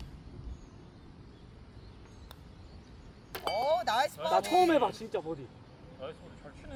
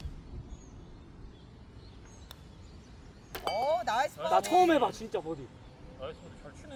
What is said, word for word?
오 나이스. 나 처음 해봐 진짜 버디. 나이스, 잘 치네.